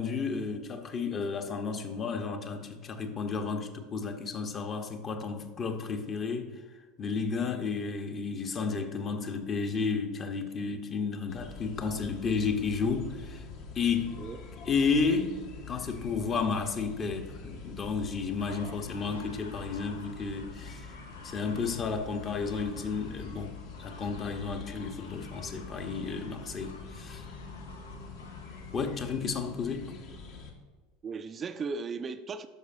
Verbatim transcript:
Euh, tu as pris euh, l'ascendant sur moi, genre, tu as, tu- tu as répondu avant que je te pose la question de savoir c'est quoi ton club préféré de Ligue un et, et je sens directement que c'est le P S G. Tu as dit que tu ne regardes que quand c'est le P S G qui joue et, et quand c'est pour voir Marseille perdre. Donc j'imagine forcément que tu es parisien vu que c'est un peu ça la comparaison ultime, euh, bon, la comparaison actuelle du football français, Paris-Marseille. Ouais, tu avais une question à me poser? Oui, je disais que, euh, mais toi, tu